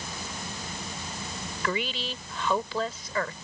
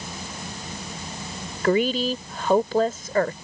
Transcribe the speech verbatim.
Greedy, hopeless, or